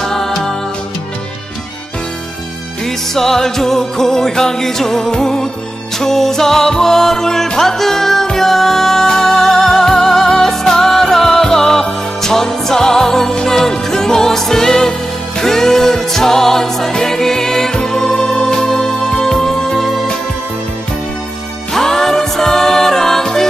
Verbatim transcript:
햇살 좋고 향기 좋은 초사월을 받으며 살아가 천사 웃는 그 모습 그 천사에게로 다른 사람들